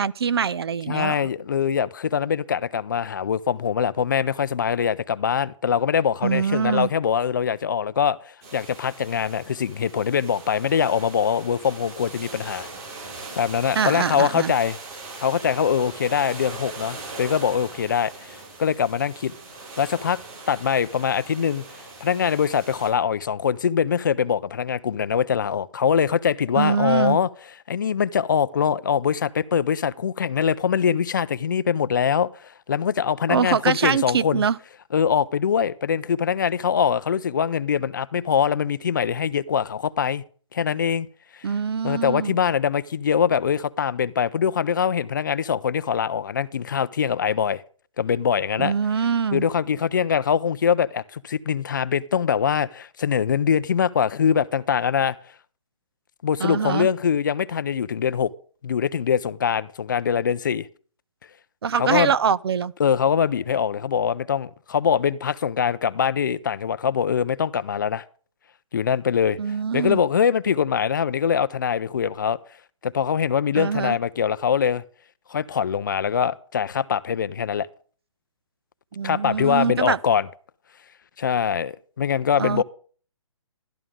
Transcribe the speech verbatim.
านที่ใหม่ อะไรอย่าใงชเงี้ยเ่ หรอ? เลยอะ คือตอนนั้นเป็น กะจะกลับมาหา work from home นั่นแหละ เพราะแม่ไม่ค่อยสบาย ก็เลยอยากจะกลับบ้าน แต่เราก็ไม่ได้บอกเขอืาในเชิงนั้น เราแค่ม บอกว่า เออ เราอยากจะออก แล้วก็อยากจะพักจากงานน่ะ คือสิ่ง เหตุผลที่เบนบอกไป ไม่ได้อยากออกมาบอกว่า work from home กลัวจะมีปัญหา แบบนั้นน่ะ อา ตอนแรกเขาอะเข้าใจ ๆ ๆ ๆ เขาเข้าใจ เขา เออ โอเคได้ เดือน หก เนาะ เบนก็บอก เออ โอเคได้ ก็เลยกลับมานั่งคิด แล้วสักพักตัดมาอีกประมาณอาทิตย์หนึ่ง พนักงานในบริษัทไปขอลาออกอีก สอง คน ซึ่งเบนไม่เคยไปบอกกับพนักงานกลุ่มนั้นนะว่าจะลาออก เขาก็เลยเข้าใจผิดอืว่า อ๋อ ม ไอ้นี่มันจะออกรอ ออกบริษัทไปเปิดบริษัทคู่แข่งนั่นเลย เพราะมันเรียนวิชาจากที่นี่ไปหมดแล้ว แล้วมันก็จะเอาพโอนั้ กงเาขนากค็ชเก่่าง ง สอง คน คิดเนาะ เออ ออกไปด้วย ประเด็นคือพนักงานที่เขาออกอะ เขารู้สึกว่าเงินเดือนมันอัปไม่พอ แล้วมันมีที่ใหม่ที่ให้เยอะกว่า เขาก็ไป แค่นั้นเอง อืเออ แต่ว่าที่ม บ้านอะดันมาคิดเยอะว่าแบบ เฮ้ย เขาตามเบนไป เพราะด้วยความที่เขาเห็นพนักงานที่ สอง คนที่ขอลาออกอะนั่งกินข้าวเที่ยงกับไอซ์บ่อย กับเบนบ่อย อย่างงั้นอืน่ะ คือด้วยม ความกินข้าวเที่ยงกัน เขาคงคิดว่าแบบแอบซุบซิบนินทาเบน ต้องแบบว่าเสนอเงินเดือนที่มากกว่า คือแบบต่าง ๆ นานา บทอสะฮรุปของเรื่ะ องคือยังไม่ทันจะอยู่ถึงเดือน หก อยู่ได้ถึงเดือนสงกรานต์ สงกรานต์เดือนอะไร เดือน สี่ แล้วเขเาขาก็ให้ก็ เราออกเลยเหรอ? เออ เขาก็มาบีบให้ออกเลย เขาบอกว่าไม่ต้อง เขาบอกเบนพักสงกรานต์กลับบ้านที่ต่างจังหวัด เขาบอก "เออ ไม่ต้องกลับมาแล้วนะ อยู่นั่นไปเลย" อืเบนก็เลยบอก ม "เฮ้ย มันผิดกฎหมายนะ" แบบนี้ก็เลยเอาทนายไปคุยกับเขา แต่พอเขาเห็นว่ามีเอรื่ะฮองทนาะ ยมาเกี่ยว แล้วเขาก็เลยค่อยผ่อนลงมา แล้วก็จ่ายค่าปรับให้เบน แค่นั้นแหละ อืค่าปรับที่ว่าม เบนก็แบบ ออกก่อน ใช่ ไม่งั้นก็เบนบ อ๋อ